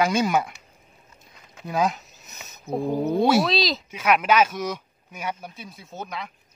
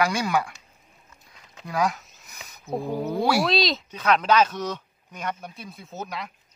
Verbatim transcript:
ตังนิ่มอ่ะนี่นะโอ้ยที่ขาดไม่ได้คือนี่ครับน้ำจิ้มซีฟู้ดนะ